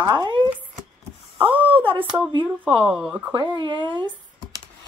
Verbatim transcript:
Guys, oh, that is so beautiful. Aquarius.